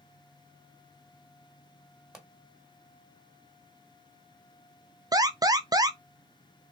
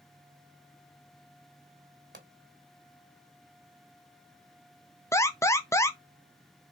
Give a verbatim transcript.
(no speech)